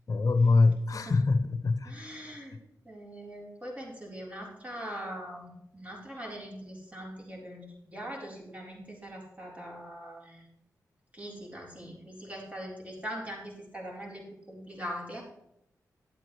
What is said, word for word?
Eh, ormai. Eh, poi penso che un'altra un'altra materia interessante che abbiamo studiato sicuramente sarà stata mm, fisica, sì, fisica è stata interessante anche se è stata una delle più complicate.